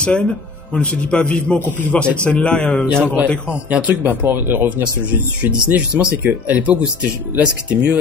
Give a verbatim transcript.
scène, on ne se dit pas vivement qu'on puisse voir cette scène-là euh, sur un grand ouais, écran. Il y a un truc, bah, pour revenir sur le sujet Disney, justement, c'est que à l'époque où c'était là, ce qui était mieux